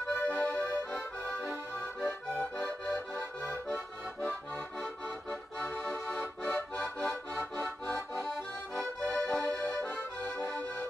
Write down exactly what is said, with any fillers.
(no speech)